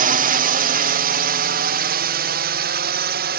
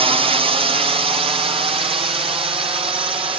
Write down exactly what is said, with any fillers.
(no speech)